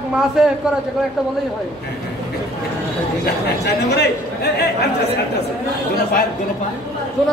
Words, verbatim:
মাছে করা যে কোনো একটা বলেই হয়। চার নম্বরে